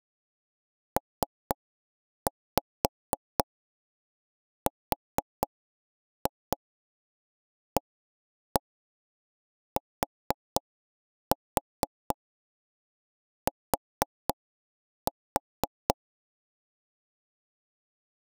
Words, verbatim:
(no speech)